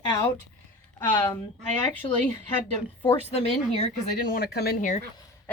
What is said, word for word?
out. Um, I actually had to force them in here because they didn't want to come in here.